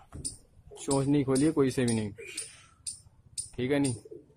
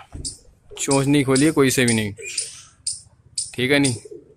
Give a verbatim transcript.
चोंच नहीं खोली है कोई से भी नहीं, ठीक है नहीं।